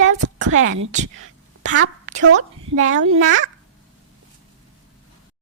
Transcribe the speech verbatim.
แล้วแขวนพับชุดแล้วนะ